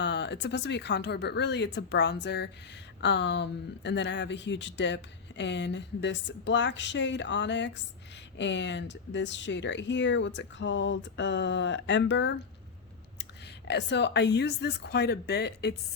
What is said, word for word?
Uh, it's supposed to be a contour, but really it's a bronzer. Um, and then I have a huge dip in this black shade, Onyx, and this shade right here, what's it called? Uh, Ember. So I use this quite a bit. It's